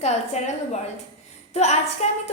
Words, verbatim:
Cultural world. তো আজকে আমি